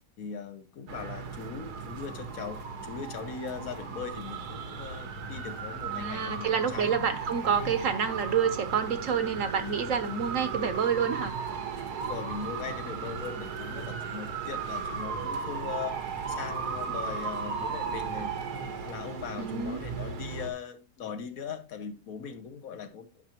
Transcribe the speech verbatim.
thì ờ, cũng bảo là chú chú đưa cho cháu chú đưa cháu đi ờ, ra biển bơi thì mình cũng ờ, đi được có một hai ngày À, thôi thế là lúc đấy chán. là bạn không có cái khả năng là đưa trẻ con đi chơi nên là bạn nghĩ ra là mua ngay cái bể bơi luôn hả? Đúng rồi, mình mua ngay cái bể bơi luôn để chúng nó tập chúng nó tiện là chúng nó cũng không ờ, sang đòi ờ, bố mẹ mình này là ông bà của chúng nó để Ừm. nó đi ờ, đòi đi nữa, tại vì bố mình cũng gọi là có